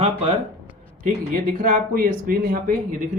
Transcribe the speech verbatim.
यहाँ पर, ठीक, ये दिख रहा है आपको, ये स्क्रीन यहाँ पे ये दिख रही